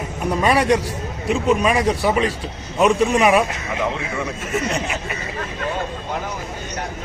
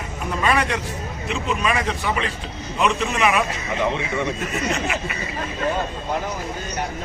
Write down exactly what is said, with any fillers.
அந்த manager Tiruppur manager சபலிஸ்ட் அவர் திருந்தினாரா? அது அவர்கிட்ட